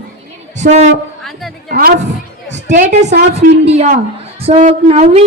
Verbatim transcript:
So, of status of India. So now we